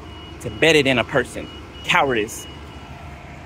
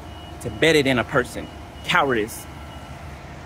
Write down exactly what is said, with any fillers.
to bet it in a person. Cowardice.